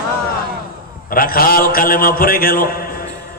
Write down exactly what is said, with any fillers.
রাখাল কালেমা পড়ে গেল।